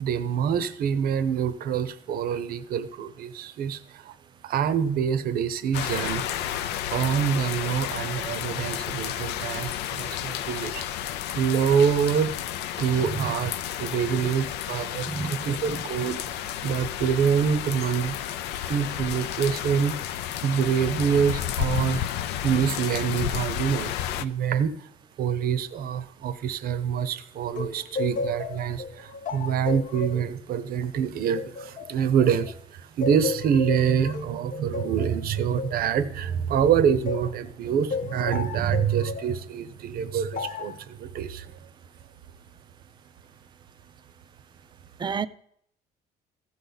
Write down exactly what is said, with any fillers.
They must remain neutral for legal processes and base decisions on the law and evidence rather than prejudice. Law too are regulated by ethical code that prevent manipulation, behaviors, or misleading arguments. Even police uh, officers must follow strict guidelines when prevent presenting ev- evidence. This lay of rule ensure that power is not abused and that justice is delivered responsibilities. And